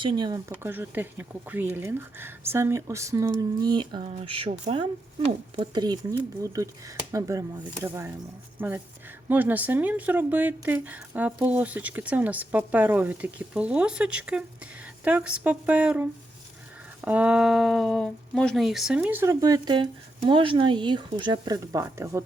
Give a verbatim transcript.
Сьогодні я вам покажу техніку квілінг. Самі основні, що вам ну, потрібні будуть, ми беремо, відриваємо. Можна самим зробити полосочки. Це у нас паперові такі полосочки, так, з паперу. Можна їх самі зробити, можна їх вже придбати.